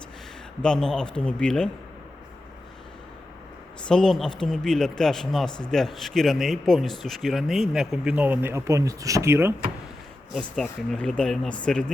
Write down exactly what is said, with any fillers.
даного автомобіля. Салон автомобіля теж у нас йде шкіряний, повністю шкіряний, не комбінований, а повністю шкіра. Ось так він виглядає у нас всередині.